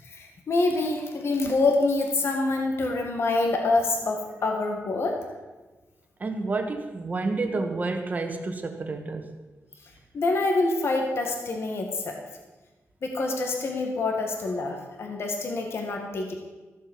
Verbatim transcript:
Maybe we both need someone to remind us of our worth. And what if one day the world tries to separate us? Then I will fight destiny itself. Because destiny brought us to love, and destiny cannot take it